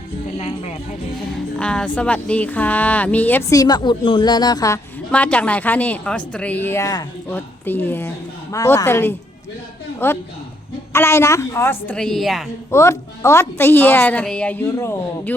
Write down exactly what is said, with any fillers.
เป็นนางแบบให้เลยใช่ไหมอ่าสวัสดีค่ะมี เอฟ ซี มาอุดหนุนแล้วนะคะมาจากไหนคะนี่ออสเตรียออสเตรียออสเตรียออสอะไรนะออสเตรียออสออสเตรียออสเตรียยุโรป